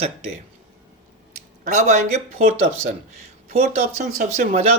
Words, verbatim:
सकते। अब आएंगे फोर्थ ऑप्शन। फोर्थ ऑप्शन सबसे मज़ा